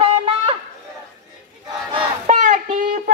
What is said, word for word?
party